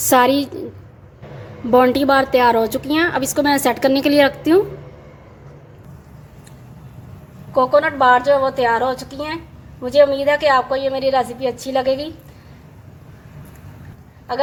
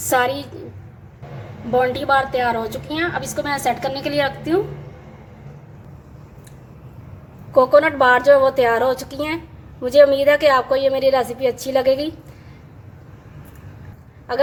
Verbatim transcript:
सारी बाउंटी बार तैयार हो चुकी हैं। अब इसको मैं सेट करने के लिए रखती हूँ। कोकोनट बार जो है वो तैयार हो चुकी हैं। मुझे उम्मीद है कि आपको ये मेरी रेसिपी अच्छी लगेगी।